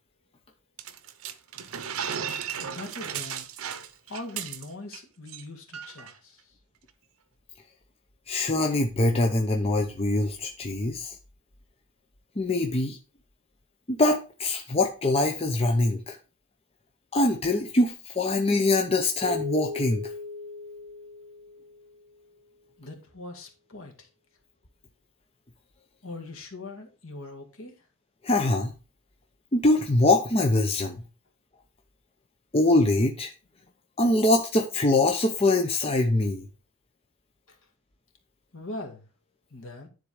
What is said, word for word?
That is why all the noise we used to chase. Surely better than the noise we used to tease. Maybe that's what life is running until you finally understand walking. That was poetic. Are you sure you are okay? Haha, don't mock my wisdom. Old age unlocks the philosopher inside me. Well, then